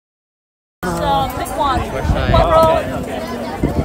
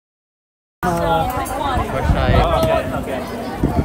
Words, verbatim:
So this one. Oh, okay, okay.